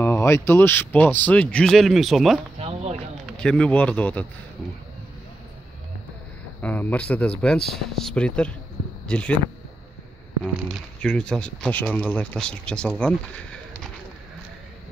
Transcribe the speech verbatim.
Айтылыш басы жүз элүү миң сом, а? Кеми бар деп атат. Mercedes-Benz Sprinter Delfin. Жүргүн ташыганга ылайык ташылып жасалган.